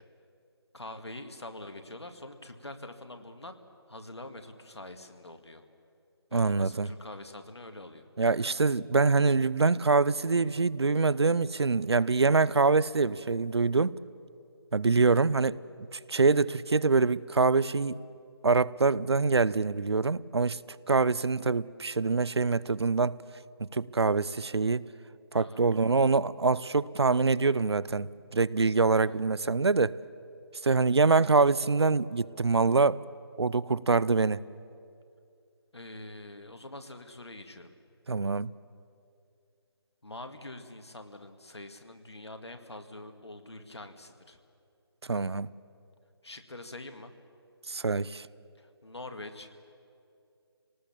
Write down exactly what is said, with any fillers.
kahveyi İstanbul'a getiriyorlar. Sonra Türkler tarafından bulunan hazırlama metodu sayesinde oluyor. Anladım. Türk kahvesi adını öyle alıyor. Ya işte ben hani Lübnan kahvesi diye bir şey duymadığım için, yani bir Yemen kahvesi diye bir şey duydum. Ya biliyorum hani şeye de Türkiye'de böyle bir kahve şeyi Araplardan geldiğini biliyorum. Ama işte Türk kahvesinin tabii pişirilme şey metodundan Türk kahvesi şeyi farklı olduğunu onu az çok tahmin ediyordum zaten. Direkt bilgi olarak bilmesem de de. İşte hani Yemen kahvesinden gittim valla, o da kurtardı beni. Ee, o zaman sıradaki soruya geçiyorum. Tamam. Mavi gözlü insanların sayısının dünyada en fazla olduğu ülke hangisidir? Tamam. Şıkları sayayım mı? Say. Norveç,